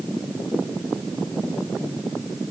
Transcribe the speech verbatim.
(no speech)